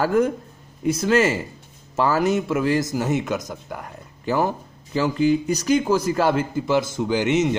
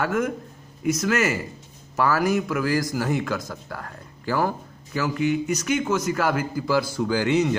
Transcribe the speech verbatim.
आग इसमें पानी प्रवेश नहीं कर सकता है। क्यों? क्योंकि इसकी कोशिका भित्ति पर सुबेरीन